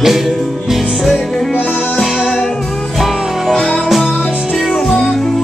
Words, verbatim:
When you say goodbye